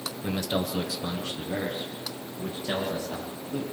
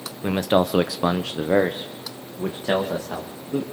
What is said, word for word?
We must also expunge the verse, which tells us how